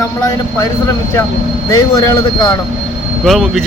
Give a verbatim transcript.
നമ്മളതിന് പരിശ്രമിച്ച ദൈവം ഒരാളത് കാണും.